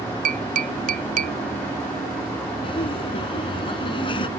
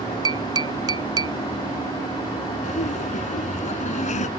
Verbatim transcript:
(no speech)